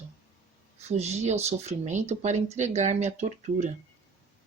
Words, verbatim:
Fugi ao sofrimento para entregar-me à tortura.